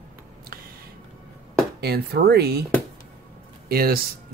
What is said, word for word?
And three is